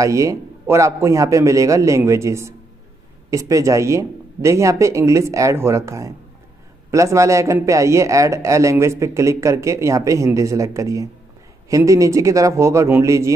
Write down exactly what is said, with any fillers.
आइए और आपको यहाँ पे मिलेगा लैंग्वेजेस, इस पे जाइए। देखिए यहाँ पे इंग्लिश ऐड हो रखा है। प्लस वाले आइकन पे आइए, ऐड ए लैंग्वेज पे क्लिक करके यहाँ पे हिंदी सेलेक्ट करिए। हिंदी नीचे की तरफ होगा, ढूंढ लीजिए।